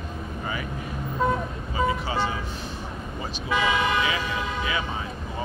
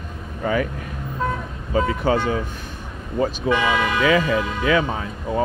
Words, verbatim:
right? But because of what's going on in their head, in their mind, oh,